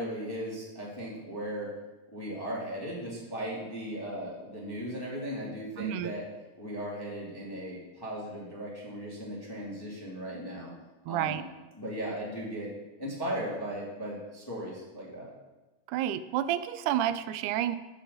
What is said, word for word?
really is, I think, where we are headed despite the, uh, the news and everything. I do think Mhm. that we are headed in a positive direction. We're just in a transition right now. Right. Um, but yeah, I do get inspired by by stories like that. Great. Well, thank you so much for sharing